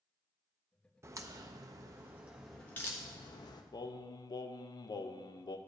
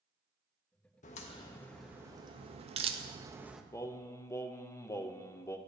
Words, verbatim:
Bom, bom, bom, bom.